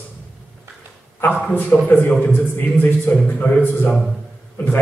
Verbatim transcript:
Achtlos stopft er sie auf dem Sitz neben sich zu einem Knäuel zusammen und